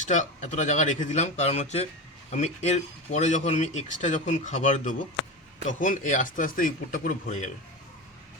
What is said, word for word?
Extra এতটা জায়গা রেখে দিলাম, কারণ হচ্ছে আমি এর পরে যখন আমি এক্সট্রা যখন খাবার দেবো তখন এই আস্তে আস্তে এই উপরটা পুরো ভরে যাবে।